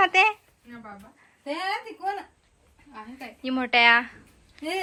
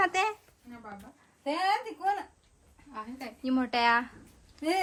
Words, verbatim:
खाते ही मोठ्या